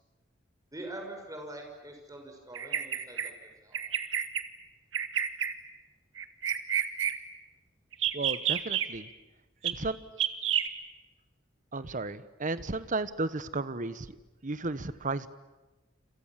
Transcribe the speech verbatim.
Do you ever feel like you're still discovering new side of yourself? Well, definitely. And some, I'm sorry, and sometimes those discoveries usually surprise